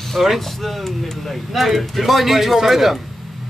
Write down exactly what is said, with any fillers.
Oh, it's the middle eight. No, it, it might need you on rhythm.